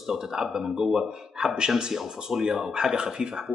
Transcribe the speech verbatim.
وتتعبى من جوه حب شمسي او فاصوليا او حاجه خفيفه، حبوب